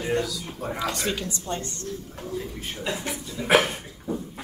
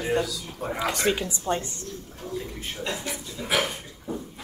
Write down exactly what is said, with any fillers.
is what happened. So we can splice. I don't think we should.